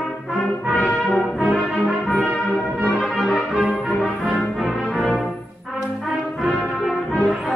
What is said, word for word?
(no speech)